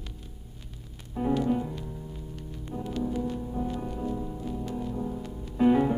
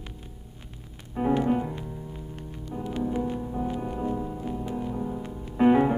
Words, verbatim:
(no speech)